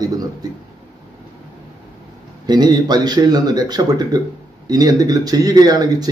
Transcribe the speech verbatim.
ഇത് നിർത്തി. ഇനി ഈ പലിശയിൽ നിന്ന് രക്ഷപ്പെട്ടിട്ട് ഇനി എന്തെങ്കിലും ചെയ്യുകയാണെങ്കിൽ